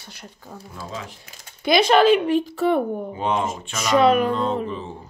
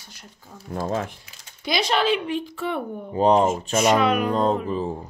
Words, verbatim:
Przeszedł. No właśnie. Pierwsza limit koło. Wow, Cialanoglu.